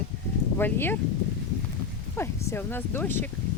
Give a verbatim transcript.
вольєр. Ой, все, у нас дощик.